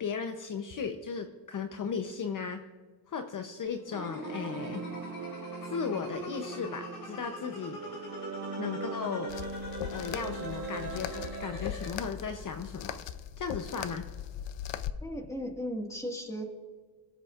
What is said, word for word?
别人的情绪，就是可能同理心啊，或者是一种诶自我的意识吧，知道自己能够呃要什么，感觉感觉什么，或者在想什么，这样子算吗？嗯嗯嗯，其实